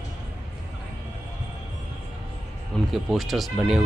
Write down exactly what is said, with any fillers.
उनके पोस्टर्स बने हुए